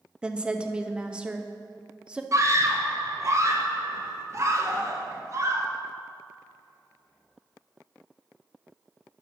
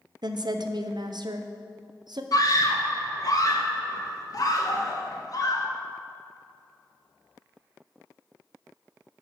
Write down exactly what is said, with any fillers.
Then said to me the master, so